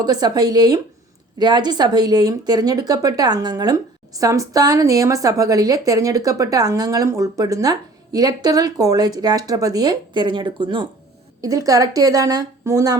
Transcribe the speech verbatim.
ലോകസഭയിലെയും രാജ്യസഭയിലെയും തിരഞ്ഞെടുക്കപ്പെട്ട അംഗങ്ങളും സംസ്ഥാന നിയമസഭകളിലെ തിരഞ്ഞെടുക്കപ്പെട്ട അംഗങ്ങളും ഉൾപ്പെടുന്ന ഇലക്ടറൽ കോളേജ് രാഷ്ട്രപതിയെ തിരഞ്ഞെടുക്കുന്നു. ഇതിൽ കറക്റ്റ് ഏതാണ്? മൂന്നാമത്തെ